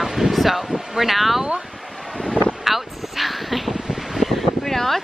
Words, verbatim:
So we're now outside. We're now outside.